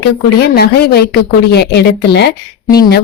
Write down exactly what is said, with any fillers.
வைக்கக்கூடிய நகை வைக்கக்கூடிய இடத்துல நீங்க